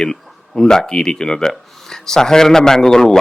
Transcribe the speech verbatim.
ഉണ്ടാക്കിയിരിക്കുന്നത്. സഹകരണ ബാങ്കുകൾ